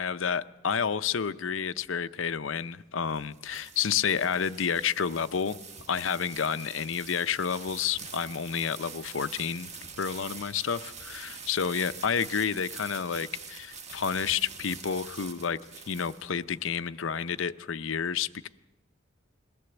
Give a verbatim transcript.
Have that. I also agree it's very pay to win. Um, since they added the extra level, I haven't gotten any of the extra levels. I'm only at level fourteen for a lot of my stuff. So yeah, I agree. They kind of like punished people who like, you know, played the game and grinded it for years because